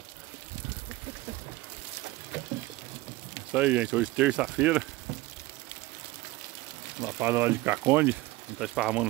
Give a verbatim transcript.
Isso aí, gente, hoje terça-feira. Lapada lá de Caconde, a gente tá esparramando